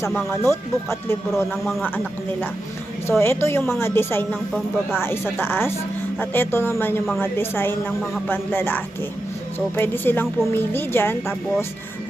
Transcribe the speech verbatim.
sa mga notebook at libro ng mga anak nila. So, ito yung mga design ng pambabae sa taas. At ito naman yung mga design ng mga panlalaki. So, pwede silang pumili dyan. Tapos,